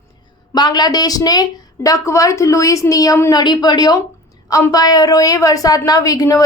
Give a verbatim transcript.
બાંગ્લાદેશને Duckworth Louis નિયમ નડી પડ્યો. અમ્પાયરોએ વરસાદના વિઘ્ન